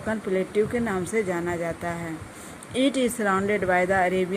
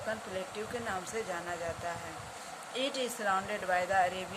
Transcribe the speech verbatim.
Plateau के नाम से जाना जाता है। It is surrounded by the Arabian